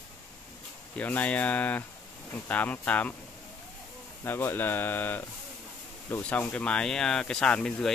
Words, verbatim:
Thì hôm nay tháng tám tháng tám đã gọi là đổ xong cái mái cái sàn bên dưới